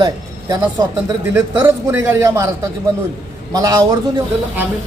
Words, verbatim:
त्यांना स्वातंत्र्य दिले तरच गुन्हेगारी या महाराष्ट्राची बंद होईल. मला आवर्जून आम्ही